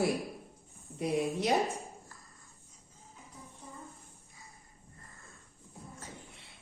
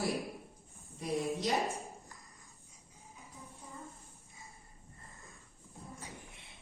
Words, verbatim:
дев'ять.